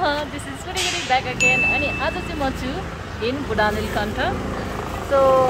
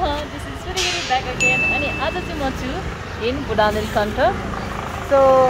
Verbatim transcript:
This is सुरेगरी back again. अनि आज चाहिँ म छु इन बुढामेल सेन्टर। सो